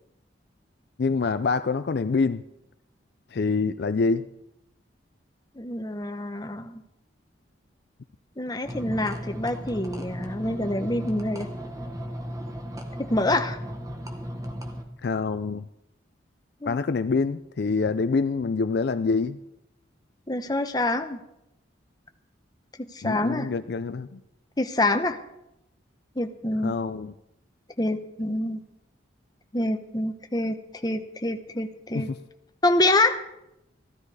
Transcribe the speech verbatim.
Nhưng mà ba của nó có đèn pin thì là gì? À, nãy thì nạc thì ba chỉ, à, bây giờ đèn pin này thịt mỡ à? Không, ba nó có đèn pin thì à, đèn pin mình dùng để làm gì? Để soi sáng. Thịt Ừ, sáng à? gần gần đó. Thịt sáng à? Thịt Không. thịt thịt thịt thịt thịt thịt thịt không biết.